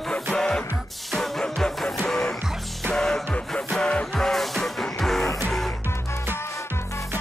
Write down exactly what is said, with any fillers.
(no speech)